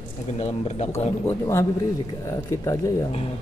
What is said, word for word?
Mungkin dalam berdakwah. Bukan bukan cuma Habib Rizik, kita aja yang